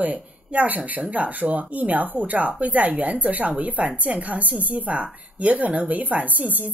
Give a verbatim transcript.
亚省省长说，疫苗护照会在原则上违反健康信息法，也可能违反信息